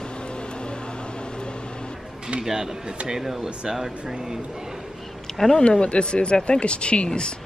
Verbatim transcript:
You got a potato with sour cream. I don't know what this is. I think it's cheese.